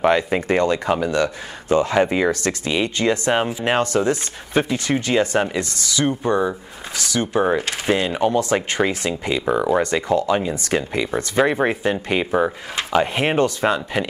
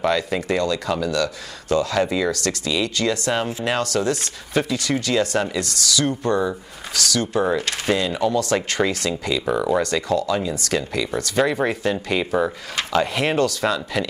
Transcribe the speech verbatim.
I think they only come in the, the heavier sixty-eight G S M now. So this fifty-two G S M is super, super thin, almost like tracing paper, or as they call onion skin paper. It's very, very thin paper. Uh, handles fountain pen